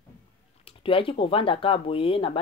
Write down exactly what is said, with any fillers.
to yaki ko vanda ka boye na